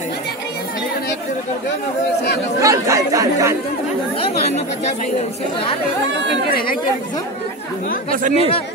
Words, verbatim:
चल चल चल